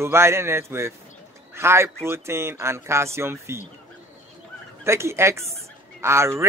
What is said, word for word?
providing it with high protein and calcium feed. Turkey eggs are rich